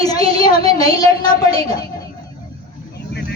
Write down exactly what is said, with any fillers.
इसके लिए हमें नहीं लड़ना पड़ेगा।